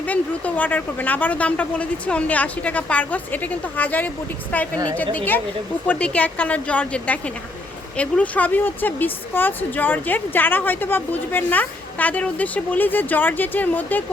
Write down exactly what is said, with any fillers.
দ্রুত অর্ডার করবেন। আবারও দামটা বলে দিচ্ছি, অনলি আশি টাকা পার গজ। এটা কিন্তু হাজারে বুটিক্স টাইপের, নিচের দিকে উপর দিকে এক কালার জর্জেট। দেখেন এগুলো সবই হচ্ছে বিস্কচ জর্জেট। যারা হয়তো বা বুঝবেন না তাদের উদ্দেশ্যে বলি যে জর্জেটের মধ্যে